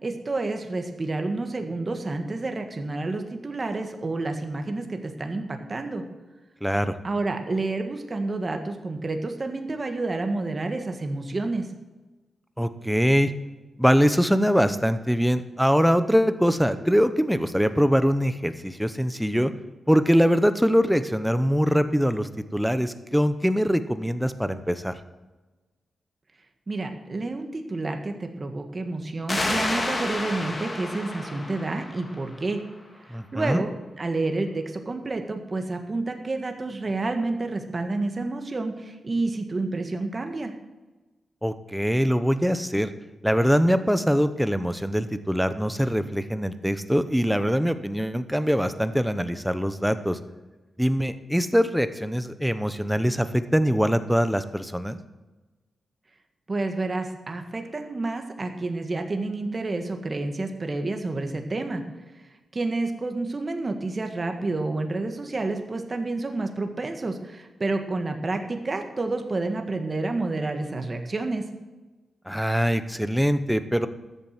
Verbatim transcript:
Esto es respirar unos segundos antes de reaccionar a los titulares o las imágenes que te están impactando. Claro. Ahora, leer buscando datos concretos también te va a ayudar a moderar esas emociones. Ok. Vale, eso suena bastante bien. Ahora, otra cosa, creo que me gustaría probar un ejercicio sencillo, porque la verdad suelo reaccionar muy rápido a los titulares. ¿Con qué me recomiendas para empezar? Mira, lee un titular que te provoque emoción y anota brevemente qué sensación te da y por qué. Ujú. Luego, al leer el texto completo, pues apunta qué datos realmente respaldan esa emoción y si tu impresión cambia. Ok, lo voy a hacer. La verdad me ha pasado que la emoción del titular no se refleja en el texto y la verdad mi opinión cambia bastante al analizar los datos. Dime, ¿estas reacciones emocionales afectan igual a todas las personas? Pues verás, afectan más a quienes ya tienen interés o creencias previas sobre ese tema. Quienes consumen noticias rápido o en redes sociales, pues también son más propensos, pero con la práctica todos pueden aprender a moderar esas reacciones. Ah, excelente, pero